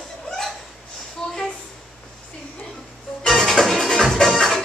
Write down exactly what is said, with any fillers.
Focus.